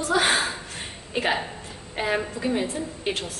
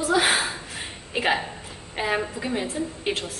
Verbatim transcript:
Also, egal. Ähm, wo gehen wir jetzt hin? Ethos.